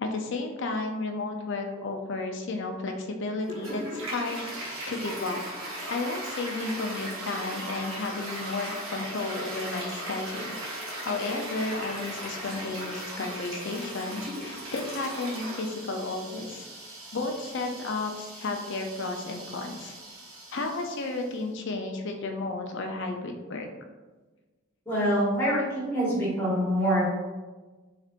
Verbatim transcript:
At the same time, remote work offers, you know, flexibility that's hard to give up. I like saving commute time and having more control over my schedule. However, I was just continuing this conversation that's happened in physical office. Both setups have their pros and cons. How has your routine changed with remote or hybrid work? Well, my routine has become more